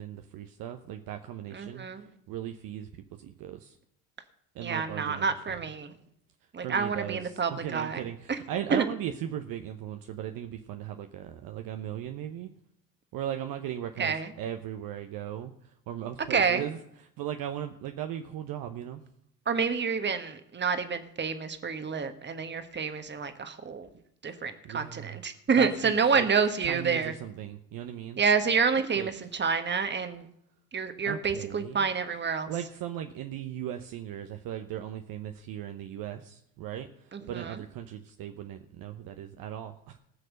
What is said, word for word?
and the free stuff, like that combination Mm-hmm. really feeds people's egos and like Yeah, our no, not for generation. me. Like, For I me, don't it want to be in the does. I'm public kidding. I'm eye. kidding. I I don't want to be a super big influencer, but I think it'd be fun to have like a like a million maybe, where like I'm not getting recognized Okay. everywhere I go or most places, Okay. but like I want to like that'd be a cool job, you know? Or maybe you're even not even famous where you live, and then you're famous in like a whole different Yeah, continent. that's So no one like knows you Chinese or there. something. You know what I mean? Yeah, so you're only Like famous in China, and you're you're basically okay, fine everywhere like else. some like indie U S singers, I feel like they're only famous here in the U S, right? But in other Mm-hmm. countries, they wouldn't know who that is at all.